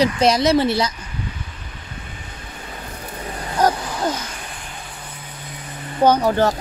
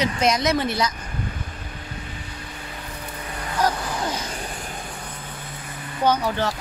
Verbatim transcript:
เป็นแฟนเลยมือนี่ละปองเอาดอก